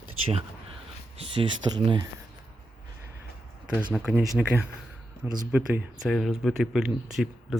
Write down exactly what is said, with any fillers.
тече з цієї сторони. Теж наконечники розбитий, цей розбитий пиль, ці